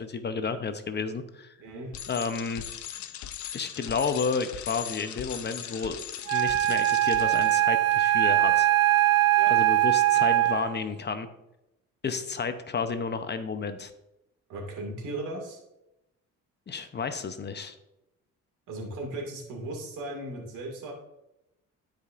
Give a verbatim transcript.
tiefer Gedanken jetzt gewesen. Mhm. Ähm, ich glaube quasi in dem Moment, wo nichts mehr existiert, was ein Zeitgefühl hat, also bewusst Zeit wahrnehmen kann, ist Zeit quasi nur noch ein Moment. Aber können Tiere das? Ich weiß es nicht. Also ein komplexes Bewusstsein mit Selbstwahrnehmung?